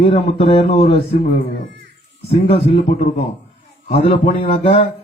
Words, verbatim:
வீரமுத்திரையர்னு ஒரு சிங்கிள் சில்லு போட்டிருக்கோம். அதுல போனீங்கன்னாக்கா